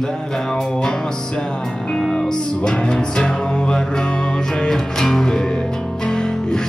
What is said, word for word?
Дорвался своим телом ворожей кури.